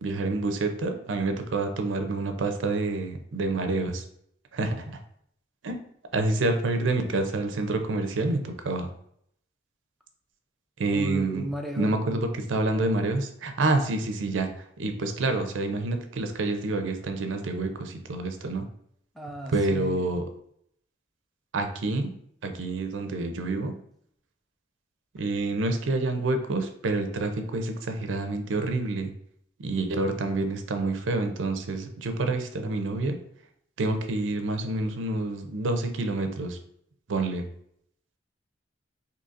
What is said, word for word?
Viajar en buseta, a mí me tocaba tomarme una pasta de, de mareos. Así sea para ir de mi casa al centro comercial, me tocaba. Un, un Eh, no me mareo. acuerdo por qué estaba hablando de mareos. Ah, sí, sí, sí, ya. Y pues claro, o sea, imagínate que las calles de Ibagué están llenas de huecos y todo esto, ¿no? Ah, sí. Pero aquí, aquí es donde yo vivo, eh, no es que hayan huecos, pero el tráfico es exageradamente horrible y el calor también está muy feo. Entonces, yo para visitar a mi novia tengo que ir más o menos unos doce kilómetros, ponle.